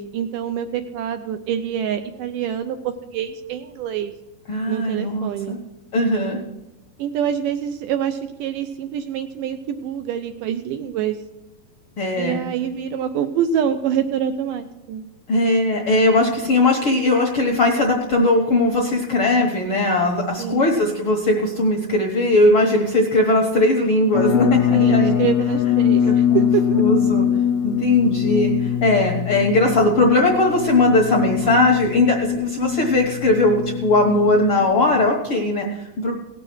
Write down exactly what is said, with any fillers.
Então o meu teclado, ele é italiano, português e inglês no Ai, telefone. nossa. Aham. Então, às vezes, eu acho que ele simplesmente meio que buga ali com as línguas, e É. aí vira uma confusão, corretor automático. É, é, eu acho que sim, eu acho que eu acho que ele vai se adaptando ao como você escreve, né, as as Sim. coisas que você costuma escrever, eu imagino que você escreva nas três línguas, né, e Sim, eu aí escrevo nas três. fica confuso. Entendi. É, é engraçado, o problema é quando você manda essa mensagem, ainda se se você vê que escreveu, tipo, o amor na hora, ok, né. O pro